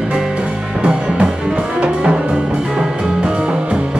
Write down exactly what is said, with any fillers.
(no speech)